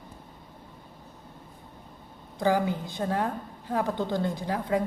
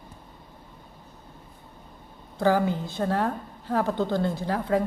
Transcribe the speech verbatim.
ตราหมีชนะห้าประตูต่อหนึ่งชนะแฟรง